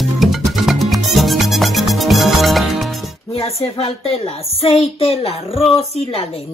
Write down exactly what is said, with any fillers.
Me hace falta el aceite, el arroz y la leña.